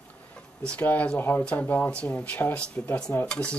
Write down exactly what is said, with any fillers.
This guy has a hard time balancing on chest, but that's not, this is